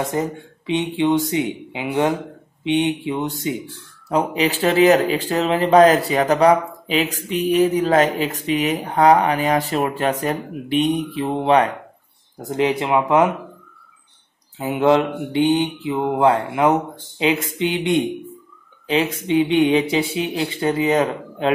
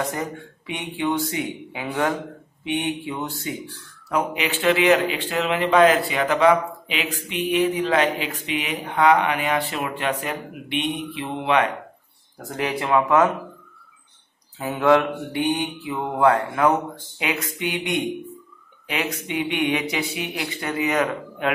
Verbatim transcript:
असेल P Q C, angle P Q C. Exterior, exterior म्हणजे बाहेरची. आता पहा एक्स पी ए दिला आहे, एक्स पी ए हा आणि हा शेवटचा असेल डी क्यू वाय. तसं लिहायचे मग आपण अँगल डी क्यू वाय. नाव x P B, x P B याच्याशी एक्सटेरियर